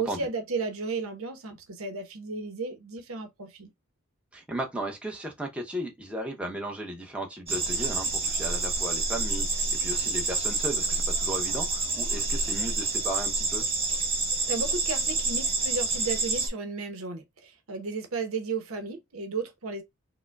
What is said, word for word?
Aussi Entendu. adapter la durée et l'ambiance, hein, parce que ça aide à fidéliser différents profils. Et maintenant, est-ce que certains quartiers, ils arrivent à mélanger les différents types d'ateliers hein, pour toucher à la fois les familles et puis aussi les personnes seules, parce que c'est pas toujours évident, ou est-ce que c'est mieux de séparer un petit peu? T'as beaucoup de quartiers qui mixent plusieurs types d'ateliers sur une même journée, avec des espaces dédiés aux familles et d'autres pour les